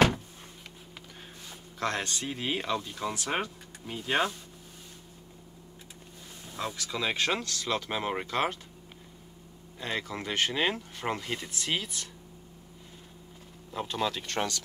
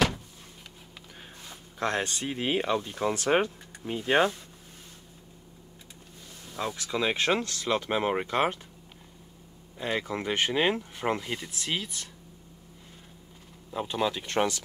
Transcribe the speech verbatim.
Ka has C D, Audi concert, media, aux connection, slot memory card, air conditioning, front heated seats, automatic transmission.